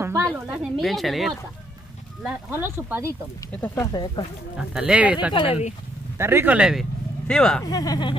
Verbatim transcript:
palo, la semilla bien se bota. La, son los chupaditos. Esta está seca. Hasta Levi está comiendo. Está rico, Levi. ¿Sí va?